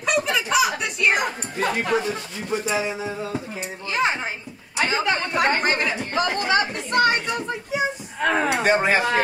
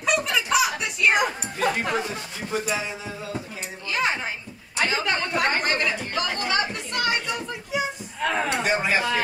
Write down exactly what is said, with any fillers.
Poop in a cup this year. Did you put the, did you put that in the, uh, the candy bar? Yeah, and I, I did that with the microwave and it bubbled up the sides. I was like, yes. Uh, you definitely have to